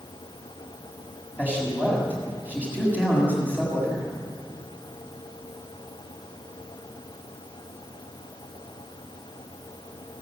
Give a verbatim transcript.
As she wept, she stooped down into the sepulchre.